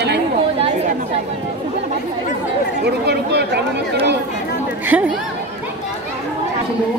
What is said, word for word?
रुको रुको चालू मत करो।